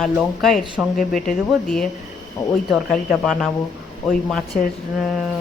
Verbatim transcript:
আর লঙ্কা এর সঙ্গে বেটে দেবো, দিয়ে ওই তরকারিটা বানাবো। ওই মাছের